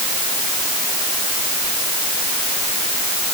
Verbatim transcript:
(no speech)